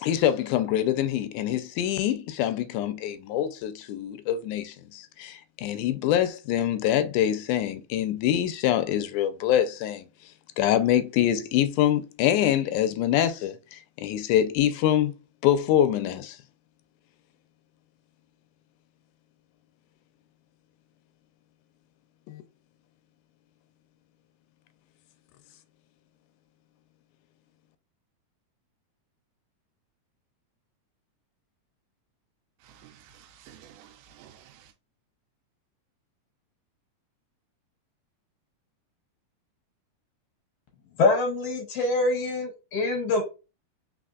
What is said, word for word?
he shall become greater than he, and his seed shall become a multitude of nations. And he blessed them that day, saying, In thee shall Israel bless, saying, God make thee as Ephraim and as Manasseh. And he said Ephraim before Manasseh. Family Tarian in the